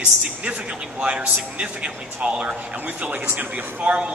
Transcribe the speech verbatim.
is significantly wider, significantly taller, and we feel like it's going to be a far more